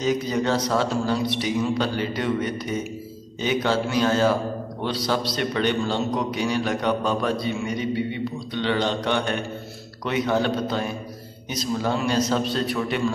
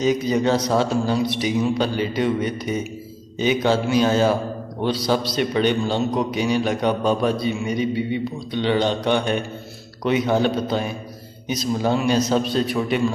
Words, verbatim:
एक जगह सात मलंग सीढ़ियों पर लेटे हुए थे। एक आदमी आया और सबसे बड़े मलंग को कहने लगा, बाबा जी मेरी बीवी बहुत लड़ाका है, कोई हाल बताएं। इस मलंग ने सबसे छोटे